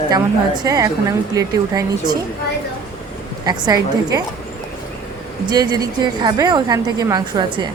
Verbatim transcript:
কেমন হয়েছে এখন আমি প্লেটে উঠাই নিচ্ছি এক সাইড থেকে, যে যেদিক থেকে খাবে ওইখান থেকে মাংস আছে।